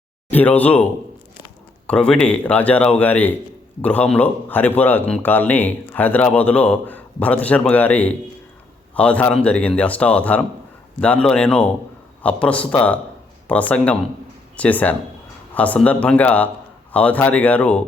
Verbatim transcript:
ఈరోజు క్రొవిడి రాజారావు గారి గృహంలో హరిపురం కాలనీ హైదరాబాదులో భరత శర్మ గారి అవతారం జరిగింది, అష్టావతారం. దానిలో నేను అప్రస్తుత ప్రసంగం చేశాను. ఆ సందర్భంగా అవతారి గారు